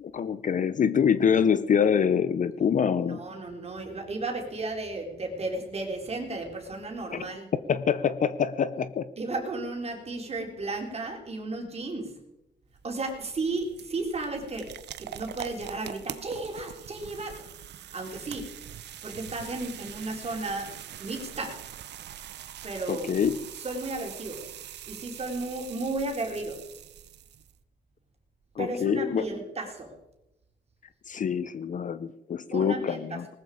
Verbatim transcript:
¿Cómo crees? ¿Y tú, y tú ibas vestida de, de puma o no? No, no, no, iba, iba vestida de, de, de, de decente, de persona normal. Iba con una t-shirt blanca y unos jeans. O sea, sí, sí sabes que, que no puedes llegar a gritar, ¡Chivas, Chivas! Aunque sí, porque estás en, en una zona mixta. Pero Ok. soy muy agresivo y sí soy muy, muy aguerrido. Pero Ok, es un bueno, ambientazo, sí, sí, no, pues un estuvo cañón. ambientazo.